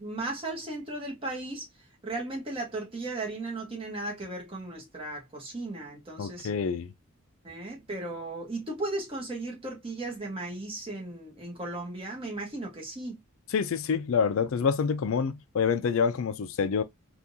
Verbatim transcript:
más al centro del país, realmente la tortilla de harina no tiene nada que ver con nuestra cocina, entonces, Ok. ¿eh? Pero, ¿y tú puedes conseguir tortillas de maíz en, en Colombia? Me imagino que sí. Sí, sí, sí, la verdad es bastante común. Obviamente llevan como su sello